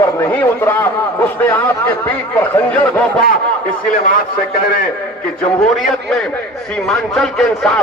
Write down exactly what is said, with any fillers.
पर नहीं उतरा, उसने आपके पीठ पर खंजर घोंपा। इसलिए हम आपसे कह रहे हैं कि जमहूरियत में सीमांचल के इंसाफ